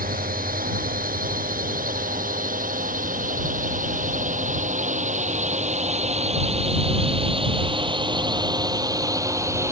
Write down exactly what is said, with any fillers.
(no speech)